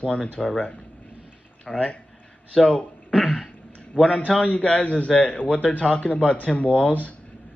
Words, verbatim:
deployment to Iraq. All right. So what I'm telling you guys is that what they're talking about Tim Walz,